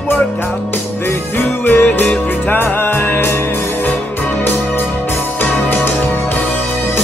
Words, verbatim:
workout, they do it every time.